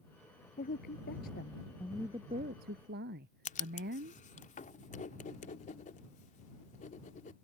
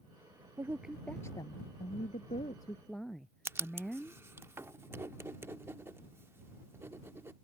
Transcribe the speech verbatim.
Well, who can fetch them? Only the birds who fly. A man?